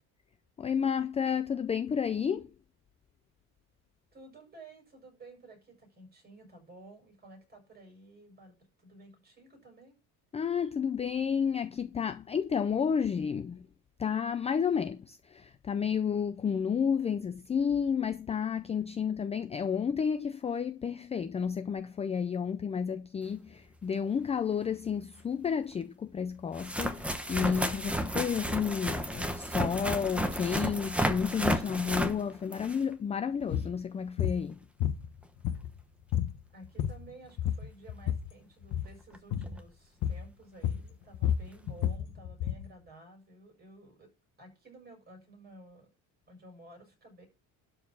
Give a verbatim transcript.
Oi, Marta, tudo bem por aí? Tudo bem, tudo bem por aqui, tá quentinho, tá bom. E como é que tá por aí, Bárbara? Tudo bem contigo também? Ah, tudo bem, aqui tá. Então, hoje tá mais ou menos. Tá meio com nuvens assim, mas tá quentinho também. É, ontem aqui foi perfeito. Eu não sei como é que foi aí ontem, mas aqui deu um calor assim super atípico pra Escócia. E tava super assim, sol, quente, muita gente na rua. Foi maravilho- maravilhoso. Não sei como é que foi aí. Aqui também acho que foi o dia mais quente do- desses últimos tempos aí. Tava bem bom, tava bem agradável. Eu, aqui no meu, aqui no meu, onde eu moro, fica bem.